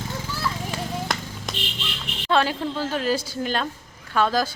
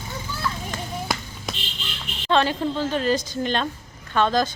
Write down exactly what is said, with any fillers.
অনেকক্ষণ পর্যন্ত রেস্ট নিলাম, খাওয়া দাওয়া